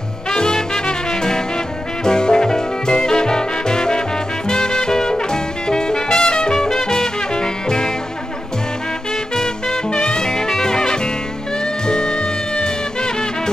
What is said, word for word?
(no speech)